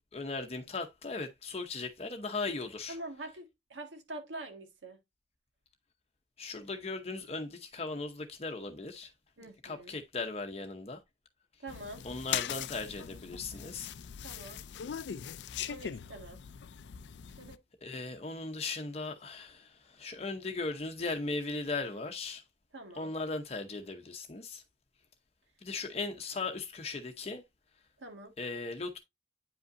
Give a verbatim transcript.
önerdiğim tatta evet soğuk içeceklerde daha iyi olur. Tamam, hafif hafif tatlı hangisi? Şurada gördüğünüz öndeki kavanozdakiler olabilir. Hı hı. Cupcake'ler var yanında. Tamam. Onlardan tercih edebilirsiniz. Tamam. Bloody chicken. Ee, onun dışında şu önde gördüğünüz diğer meyveliler var. Tamam. Onlardan tercih edebilirsiniz. Bir de şu en sağ üst köşedeki tamam. E, lot